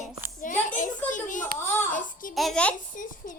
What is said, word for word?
Ya benim kodum mu? Eski bir evet. Sessiz film.